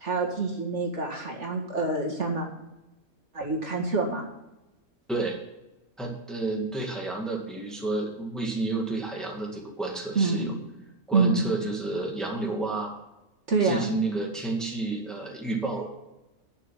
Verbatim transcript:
还要进行那个海洋呃，相当于勘测嘛。对，它呃对海洋的，比如说卫星也有对海洋的这个观测，是有观测就是洋流啊，进行那个天气呃预报。